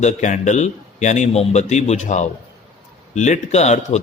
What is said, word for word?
The candle यानी मोमबत्ती बुझाओ। Lit का अर्थ होता